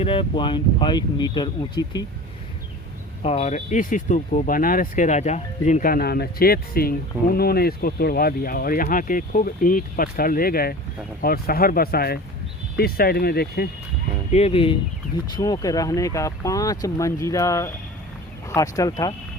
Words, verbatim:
तेरह पॉइंट पाँच मीटर ऊंची थी और इस स्तूप को बनारस के राजा जिनका नाम है चेत सिंह, उन्होंने इसको तोड़वा दिया और यहाँ के खूब ईंट पत्थर ले गए और शहर बसाए। इस साइड में देखें, ये भी भिक्षुओं के रहने का पाँच मंजिला हॉस्टल था।